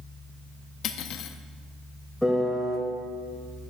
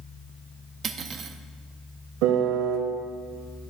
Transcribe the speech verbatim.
(no speech)